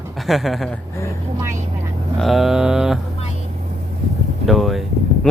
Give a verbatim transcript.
ผู้ใหม่ไปล่ะเออโดย